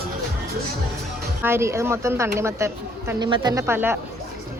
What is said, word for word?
അരി അത് മൊത്തം തണ്ണിമത്തൻ തണ്ണിമത്തൻ്റെ പല